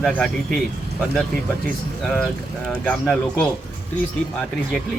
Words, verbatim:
ગાડીથી પંદરથી પચીસ ગામના લોકો ત્રીસથી પાંત્રીસ જેટલી